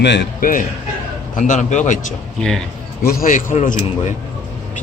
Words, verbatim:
뼈에 단단한 뼈가 있죠. 예. 요 사이에 컬러 주는 거예요.